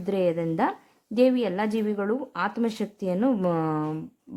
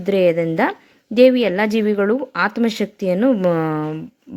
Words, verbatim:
ದ್ರೇಯದಿಂದ ದೇವಿ ಎಲ್ಲ ಜೀವಿಗಳು ಆತ್ಮಶಕ್ತಿಯನ್ನು